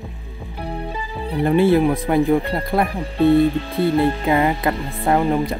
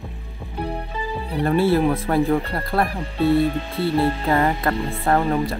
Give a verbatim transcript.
แล้วนี่ยังmộtสมัยโยคลาคลาปีวิธีในการกัดมาเศร้านมจาก